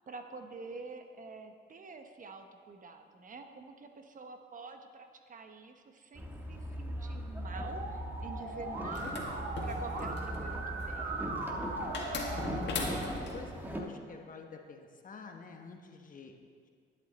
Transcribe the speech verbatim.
Pra poder, eh, ter esse autocuidado, né. Como que a pessoa pode praticar isso sem se sentir mal em dizer não pra qualquer outra coisa que venha? Uma coisa que eu acho que é válida pensar, né, antes de